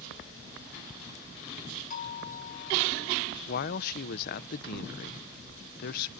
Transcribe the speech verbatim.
While she was at the deanery, there